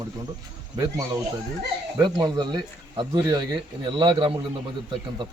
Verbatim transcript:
ಮಾಡಿಕೊಂಡು ಬೇತ್ಮಾಳ ಹೋಗ್ತಾ ಇದ್ದೀವಿ. ಬೇತ್ಮಾಳದಲ್ಲಿ ಅದ್ದೂರಿಯಾಗಿ ಇನ್ನು ಎಲ್ಲ ಗ್ರಾಮಗಳಿಂದ ಬಂದಿರತಕ್ಕಂಥ